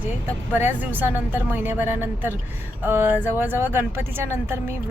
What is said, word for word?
तर बऱ्याच दिवसानंतर महिन्याभरानंतर जवळजवळ गणपतीच्या नंतर मी